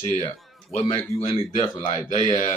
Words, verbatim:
Yeah. What make you any different? Like they ask